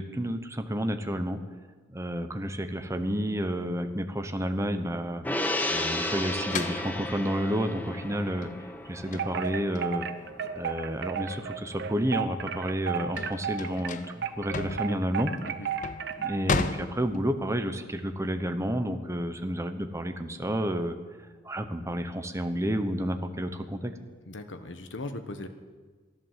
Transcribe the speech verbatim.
Tout nou tout simplement naturellement. Heu, quand je suis avec la famille, heu, avec mes proches en Allemagne, bah, heu, des fois il y a aussi des des francophones dans le lot, donc au final, heu, j'essaie de parler, heu heu, alors bien sûr, il faut que ce soit poli, hein, on va pas parler, heu, en français devant, heu, tout tout le reste de la famille en allemand. Et puis après au boulot, pareil, j'ai aussi quelques collègues allemands, donc heu, ça nous arrive de parler comme ça, heu, voilà, comme parler français, anglais ou dans n'importe quel autre contexte. D'accord et justement, je me posais